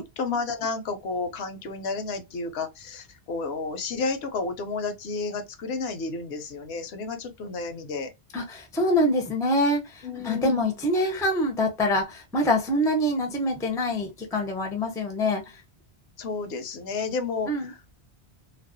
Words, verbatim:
ょっとまだなんかこう環境に慣れないっていうか、こう知り合いとかお友達が作れないでいるんですよね。それがちょっと悩みで。あ、そうなんですね。うあ、でもん。いちねんはんだったら、まだそんなに馴染めてない期間ではありますよね。そうですね。でも、うん。